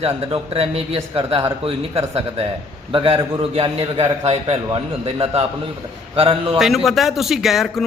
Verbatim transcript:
ਜਾਂਦਾ doctor M A B S ਕਰਦਾ, ਹਰ ਕੋਈ ਨਹੀਂ ਕਰ ਸਕਦਾ ਹੈ। ਬਗੈਰ ਗੁਰੂ ਗਿਆਨੀ ਬਗੈਰ ਖਾਏ ਪਹਿਲਵਾਨ ਨਹੀਂ ਹੁੰਦਾ, ਇਹਨਾਂ ਤਾਂ ਆਪ ਨੂੰ ਵੀ ਪਤਾ ਕਰਨ ਨੂੰ। ਤੈਨੂੰ ਪਤਾ ਹੈ ਤੁਸੀਂ ਗੈਰ